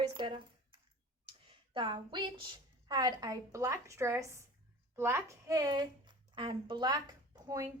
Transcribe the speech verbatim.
Always better. The witch had a black dress, black hair, and black pointy